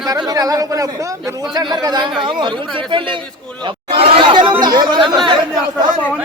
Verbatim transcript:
మీరు ఎలా అనుకున్నప్పుడు మీరు రూల్స్ అంటారు కదా, రూల్స్ చెప్పండి.